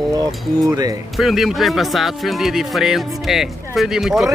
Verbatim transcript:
Loucura! Foi um dia muito bem passado, foi um dia diferente. É, foi um dia muito complicado.